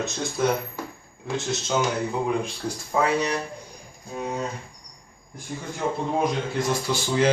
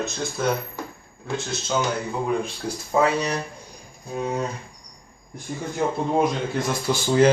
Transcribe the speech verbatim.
czyste, wyczyszczone i w ogóle wszystko jest fajnie. Jeśli chodzi o podłoże, jakie zastosuję,